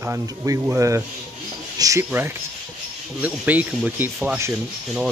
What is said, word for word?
and we were shipwrecked. A little beacon would keep flashing in order